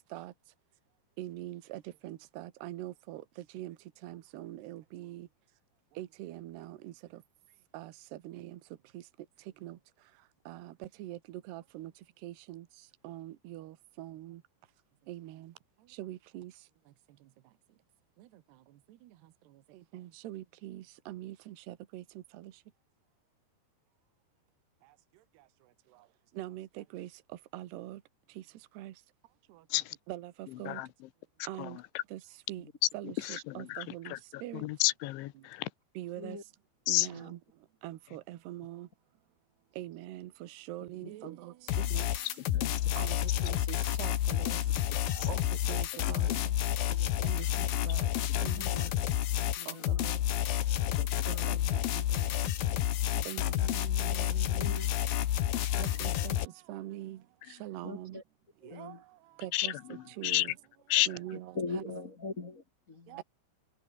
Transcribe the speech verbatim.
start, it means a different start. I know for the G M T time zone, it'll be eight a.m. now instead of uh, seven a.m. So please take note. Uh, better yet, look out for notifications on your phone. Amen. Shall we please? Like symptoms of accidents, liver problems leading to hospitalization. Amen. Shall we please unmute and share the grace and fellowship? Now may the grace of our Lord Jesus Christ, the love of God, and the sweet fellowship of the Holy Spirit be with us now and forevermore. Amen. For surely the Lord's goodness and His mercy shall follow us all the days of our life, and we shall dwell in the house of the Lord forever. Amen. Family, shalom. God bless you too. May we all have